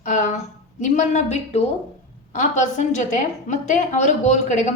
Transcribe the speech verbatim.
ನಿಮ್ಮನ್ನು ಬಿಟ್ಟು ಆ ಪರ್ಸನ್ ಜೊತೆ ಮತ್ತೆ ಅವರ ಗೋಲ್ ಕಡೆ